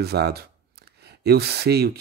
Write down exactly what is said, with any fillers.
pesado. Eu sei o que